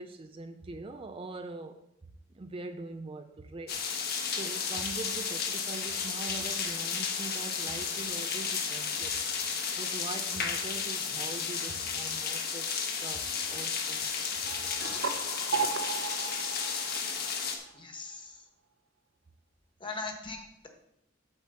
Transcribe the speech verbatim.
isn't clear or uh, we are doing what right. So it comes with the sacrifices. Now our reminds me that life will always be complex, but what matters is how we respond, not just the outcome. Yes. And I think